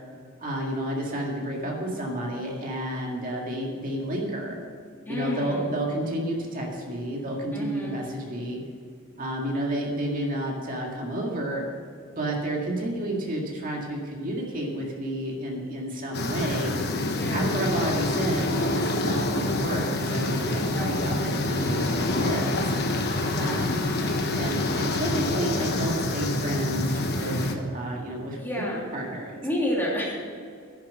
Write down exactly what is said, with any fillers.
uh, you know, I decided to break up with somebody and uh, they they linger. You know, they'll Mm. they'll continue to text me, they'll continue to Mhm. message me. Um, you know, they they do not uh, come over, but they're continuing to to try to communicate with me in in some way after I've already sent uh, words and and emails and messages. Um, and typically, I don't stay friends with uh, you know with with Yeah. my partner. It's Me neither.